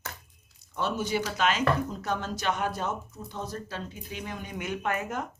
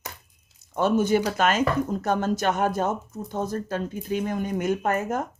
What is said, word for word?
और मुझे बताएं कि उनका मनचाहा जॉब दो हज़ार तेईस में उन्हें मिल पाएगा।